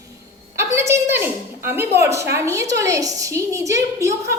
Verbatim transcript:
আপনার চিন্তা নেই, আমি বর্ষা নিয়ে চলে এসেছি নিজের প্রিয় খাবার।